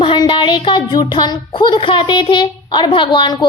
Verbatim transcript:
भंडारे का जूठन खुद खाते थे और भगवान को